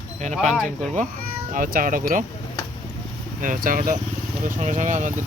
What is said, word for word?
এখানে পাঞ্চিং করবো। আর চাকাটা ঘুরাও, চাকাটা ঘোরার সঙ্গে সঙ্গে আমাদের